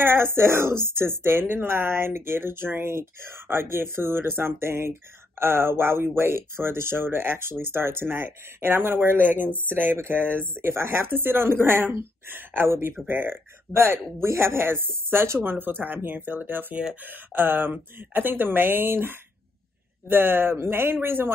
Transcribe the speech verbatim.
ourselves to stand in line to get a drink or get food or something uh, while we wait for the show to actually start tonight. And I'm going to wear leggings today because if I have to sit on the ground, I will be prepared. But we have had such a wonderful time here in Philadelphia. Um, I think the main, the main reason why